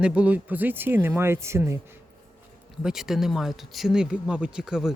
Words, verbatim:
Не було позиції, немає ціни. Бачите, немає тут ціни, мабуть, тільки ви